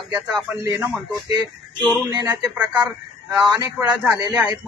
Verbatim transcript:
ज्याचं आपण लेणं म्हणतो ते चोरून नेण्याचे प्रकार अनेक वेळा झालेले आहेत।